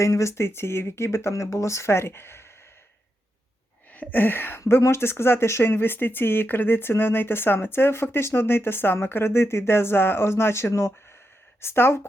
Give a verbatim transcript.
інвестиції, в якій би там не було сфері. Ви можете сказати, що інвестиції і кредит – це не одне й те саме. Це фактично одне й те саме. Кредит йде за означену ставку,